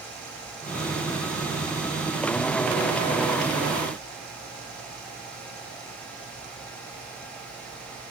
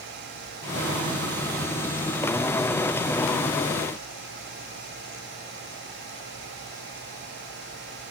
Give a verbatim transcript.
(no speech)